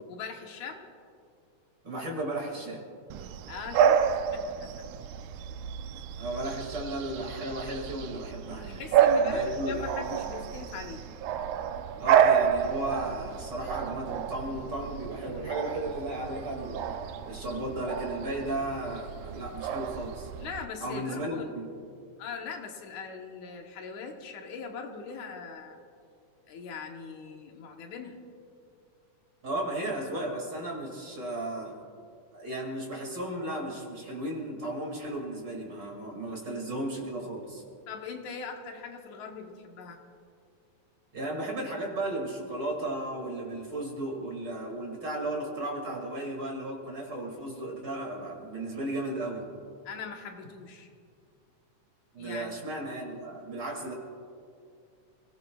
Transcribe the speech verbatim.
وبلح الشام؟ بحب بلح الشام. اه اه بلح الشام ده الحاجة الوحيدة فيهم اللي بحبها. تحس ان بلح الشام محدش بيختلف عليه. اه يعني هو الصراحة جماد طعمه طعمه بيبقى حلو، الحاجة الوحيدة اللي لاقي عليه بقى الشربات ده، لكن الباقي ده لا مش حلو خالص. لا بس اه بالنسبة لي اه لا بس الحلويات الشرقية برضو ليها يعني معجبينها. اه ما هي اذواق، بس انا مش يعني مش بحسهم، لا مش مش حلوين، طعمهم مش حلو بالنسبه لي، ما ما بستلذهمش كده خالص. طب انت ايه اكتر حاجه في الغرب بتحبها؟ يعني بحب الحاجات بقى اللي بالشوكولاته واللي بالفستق والبتاع اللي هو الاختراع بتاع دبي بقى اللي هو الكنافه والفستق ده بالنسبه لي جامد قوي. انا ما حبيتوش. يعني اشمعنى يعني؟ بالعكس ده